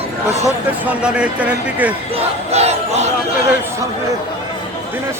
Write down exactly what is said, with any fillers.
সত্যের সন্ধানে এই চ্যানেলটিকে আমরা আপনাদের সামনে দিনের